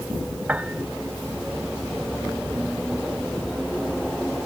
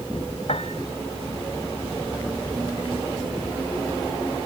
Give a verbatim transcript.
(no speech)